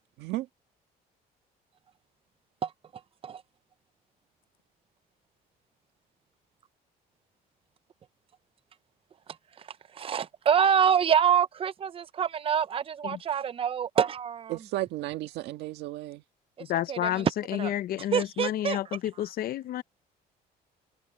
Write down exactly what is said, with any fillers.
Mhm. Oh, y'all, Christmas is coming up. I just want y'all to know. Um, It's like ninety something days away. It's That's okay. why That I'm means it's sitting coming up. here getting this money, helping people save money.